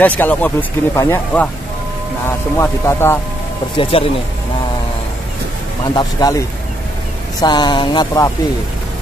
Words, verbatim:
Guys, kalau mobil segini banyak, wah, nah semua ditata berjajar ini. Nah, mantap sekali, sangat rapi.